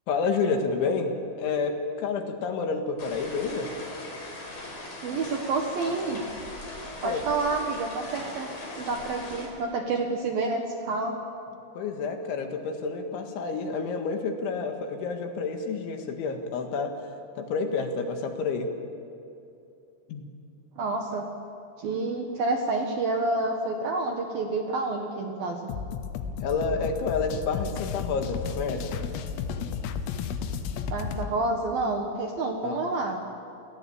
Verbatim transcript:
Fala, Júlia, tudo bem? É, cara, tu tá morando por Paraíba ainda? Isso, tô sim. Pode Pô, falar, amiga. Tá certo que você tá por aqui. Não tá querendo que se vê, né? Que se fala. pois é, cara, eu tô pensando em passar aí. A minha mãe foi pra, foi- viajou pra aí esses dias, sabia? Ela tá, tá por aí perto, vai passar por aí. Nossa, que interessante. E ela foi pra onde aqui? Veio pra onde aqui, no caso? Ela, é, então, ela é de Barra de Santa Rosa, conhece? Marta Rosa? Não, não conheço não. Como é Não. lá?